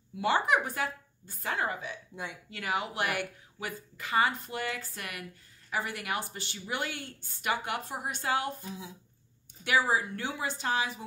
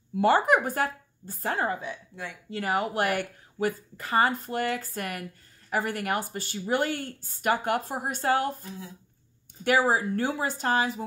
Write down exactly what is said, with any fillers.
Margaret was at the center of it. Right. You know, like right. with conflicts and everything else, but she really stuck up for herself. Mm-hmm. There were numerous times when